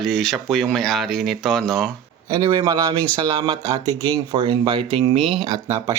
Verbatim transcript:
Siya po yung may-ari nito, no? Anyway, maraming salamat Ate Ging for inviting me at napasya